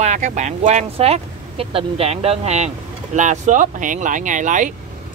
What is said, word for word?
Qua các bạn quan sát cái tình trạng đơn hàng là shop hẹn lại ngày lấy,